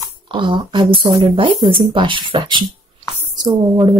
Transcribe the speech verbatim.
uh, I will solve it by using partial fraction. So what will